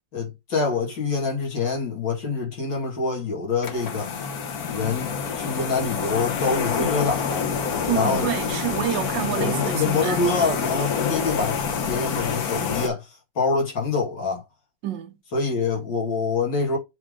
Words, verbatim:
呃，在我去越南之前，我甚至听他们说，有的这个人去越南旅游遭遇回车党，然嗯，后对，是，我也有看过类似的骑着摩托车，新闻。然后直接就把别人的手机啊、包儿都抢走了。嗯。所以我我我那时候